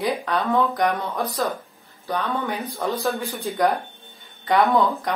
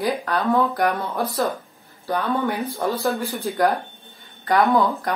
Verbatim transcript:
के आम काम अर्स तो आम मीन्स अलस विशुचिका काम